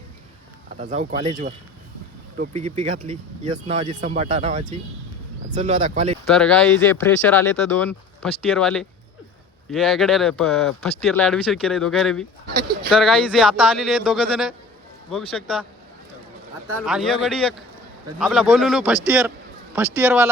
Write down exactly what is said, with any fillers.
आता जाऊ कॉलेजवर. टोपी गिपी घातली, यस नावाची, संबाटा नावाची. चलो आता कॉलेज. तर गाई जे फ्रेशर आले तर दोन फर्स्ट इयर वाले याकडे फर्स्ट इयरला ऍडमिशन केलंय दोघांनी बी. तर गाई जे आता आलेले आहेत दोघं जण बघू शकता. आणि या गडी एक आपला बोलू फर्स्ट इयर फर्स्ट इयर वाला